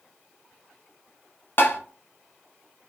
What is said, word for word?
(no speech)